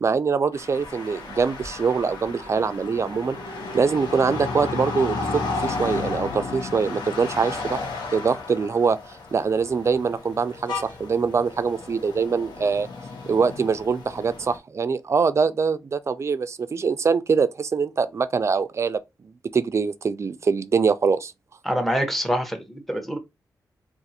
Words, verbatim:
مع ان انا برضو شايف ان جنب الشغل او جنب الحياه العمليه عموما لازم يكون عندك وقت برضو تفك فيه شويه يعني او ترفيه شويه، ما تفضلش عايش في ضغط ضغط اللي هو لا انا لازم دايما اكون بعمل حاجه صح ودايما بعمل حاجه مفيده ودايما آه وقتي مشغول بحاجات صح يعني. اه ده ده ده طبيعي، بس مفيش انسان كده تحس ان انت مكنه او آلة بتجري في ال- في الدنيا وخلاص. انا معاك الصراحه في اللي انت بتقول،